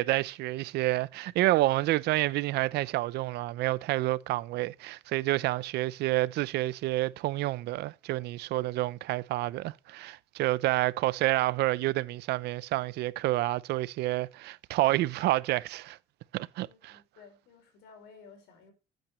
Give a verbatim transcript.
也在学一些，因为我们这个专业毕竟还是太小众了，没有太多岗位，所以就想学一些自学一些通用的，就你说的这种开发的，就在 Coursera 或者 Udemy 上面上一些课啊，做一些 toy project。对，那个暑假我也有想用